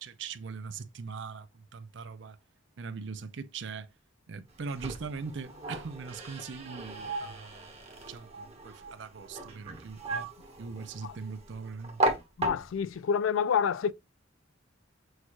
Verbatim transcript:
cioè, ci vuole una settimana con tanta roba meravigliosa che c'è, eh, però giustamente me la sconsiglio, uh, diciamo comunque ad agosto, vero? Più, più verso settembre-ottobre. Ma sì, sicuramente, ma guarda, se